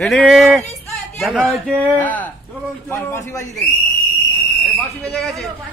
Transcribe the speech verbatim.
দেখা হয়েছে। বাঁশি বাজিয়ে দেন, বাঁশি বেজে গেছে।